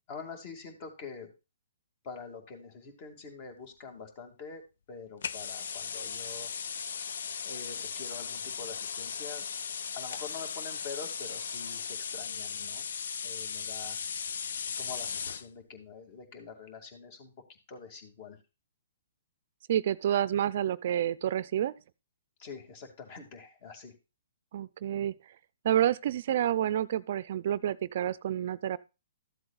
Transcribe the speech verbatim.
Aún así, siento que para lo que necesiten sí me buscan bastante, pero para cuando yo, eh, requiero algún tipo de asistencia, a lo mejor no me ponen peros, pero sí se extrañan, ¿no? Eh, me da como la sensación de que no es de que la relación es un poquito desigual. Sí, que tú das más a lo que tú recibes. Sí, exactamente, así. Okey. La verdad es que sí sería bueno que, por ejemplo, platicaras con una tera